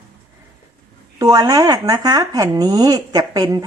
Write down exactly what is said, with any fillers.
ตัวแรกนะคะแผ่นนี้จะเป็น